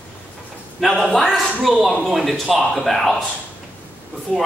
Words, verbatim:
Now the last rule I'm going to talk about before